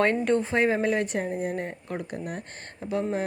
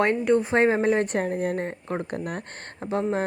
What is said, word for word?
Point two five M L വെച്ചാണ് ഞാൻ കൊടുക്കുന്നത്. അപ്പം